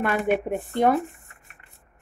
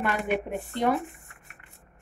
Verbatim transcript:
más depresión.